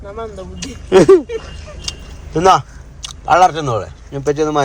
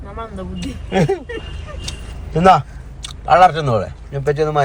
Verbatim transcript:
എന്താ വളരെ പോലെ ഞാൻ പറ്റുന്ന